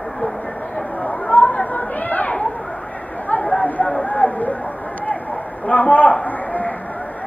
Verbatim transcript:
Bravo!